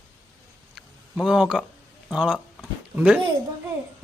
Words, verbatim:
നമുക്ക് നോക്കാം നാളെ എന്ത്